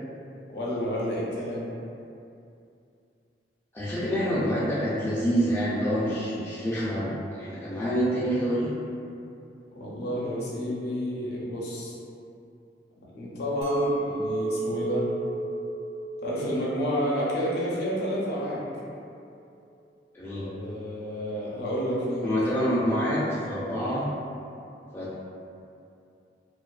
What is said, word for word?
والّا والّا إيه الكلام؟ أنا شايف إن إحنا مجموعتنا كانت لذيذة يعني، اللي هو مش مش رخمة. إحنا كان معانا مين تاني كده؟ قُل لي. والله يا سيدي بُص، طبعًا يعني اسمه إيه ده، أنت عارف المجموعة كده، كده فيها تلاتة معاك. جميل. آآ هاقول لك فيهم هُم تَمَن مجموعات في أربعة ف